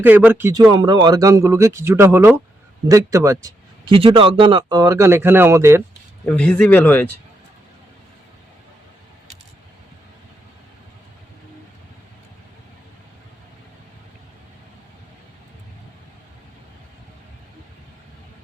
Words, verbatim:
এবার কিছু আমরা অর্গানগুলোকে কিছুটা হলেও দেখতে পাচ্ছি, কিছুটা অর্গান অর্গান এখানে আমাদের ভিজিবল হয়েছে।